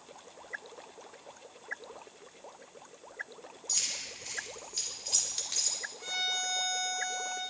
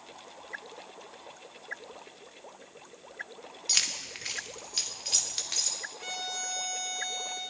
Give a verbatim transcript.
(no speech)